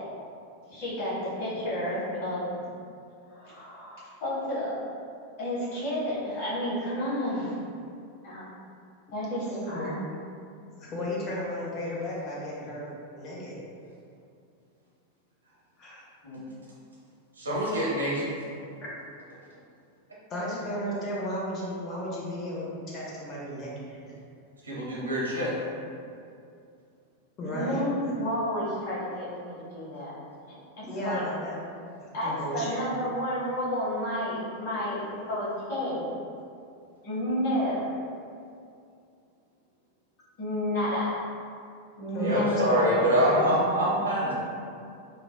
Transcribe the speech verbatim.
she got the picture of of the his kid. I mean, come on. Gotta be safer. Well, he turned around and paid her back by getting her naked. Someone's getting naked. As long as you're right there, why would you why would you video test somebody naked? People do weird shit. Right. They've always tried to get me to do that. It's yeah. Like, that's the number one rule of my my okay. No. Nada. Yeah, I'm sorry, but I'm I'm, I'm kind of